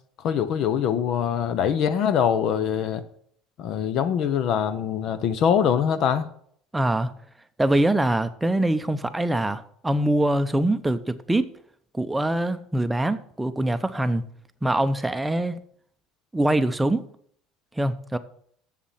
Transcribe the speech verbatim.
Có vụ có vụ vụ ờ, đẩy giá đồ rồi, ờ, giống như là ờ, tiền số đồ nữa hả ta? À, tại vì á là cái ni không phải là ông mua súng từ trực tiếp của người bán, của của nhà phát hành, mà ông sẽ quay được súng, hiểu không? Rồi